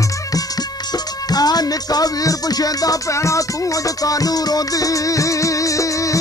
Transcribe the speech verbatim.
आ निका वीर पुछेंदा पैणा तू अज कानू रोंदी